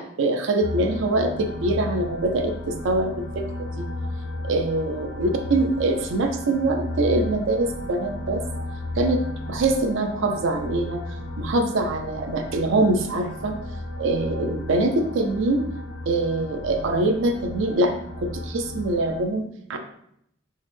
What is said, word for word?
خدت منها وقت كبير على ما بدأت تستوعب الفكرة دي. آه، لكن في نفس الوقت المدارس بنات بس كانت بحس انها محافظة عليها، محافظة على العنف. عارفة آه، البنات التانيين آه، قرايبنا التانيين لا، كنت تحس ان لعبهم